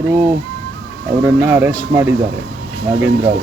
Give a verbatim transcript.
ಅವರು ಅವರನ್ನು ಅರೆಸ್ಟ್ ಮಾಡಿದ್ದಾರೆ ನಾಗೇಂದ್ರ ಅವರು.